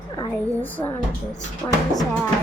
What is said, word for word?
I just want this one sad.